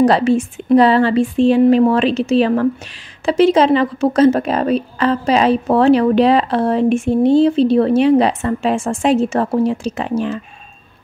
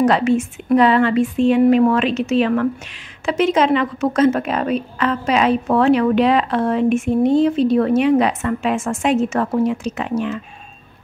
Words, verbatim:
nggak bis nggak ngabisin memori gitu ya Mam. Tapi karena aku bukan pakai H P iPhone, ya udah uh, di sini videonya nggak sampai selesai gitu aku nyetrikanya.